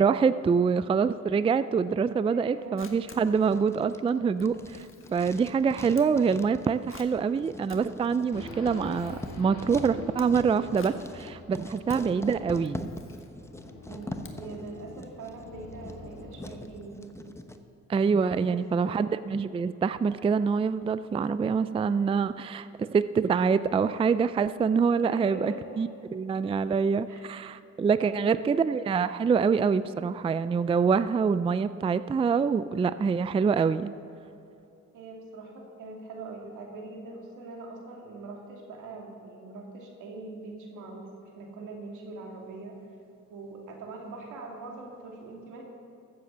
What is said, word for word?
راحت وخلاص رجعت والدراسة بدأت، فما فيش حد موجود اصلا، هدوء. فدي حاجة حلوة، وهي المية بتاعتها حلوة قوي. انا بس عندي مشكلة مع مطروح، رحتها مرة واحدة بس بس حاساها بعيدة قوي. ايوه يعني، فلو حد مش بيستحمل كده ان هو يفضل في العربية مثلا ست ساعات او حاجة، حاسة ان هو لا هيبقى كتير يعني عليا. لكن غير كده هي حلوة قوي قوي بصراحة يعني، وجوها والمية بتاعتها و... لا هي حلوة قوي. هي بصراحة كانت حلوة قوي، كانت عجباني جدا، خصوصا ان انا اصلا ما روحتش بقى، يعني ما روحتش اي بيتش معروف، احنا كنا بنمشي بالعربية، وطبعا البحر على معظم الطريق وانتي ماشية.